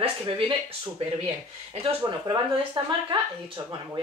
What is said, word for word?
La verdad es que me viene súper bien. Entonces, bueno, probando de esta marca, he dicho, bueno, me voy a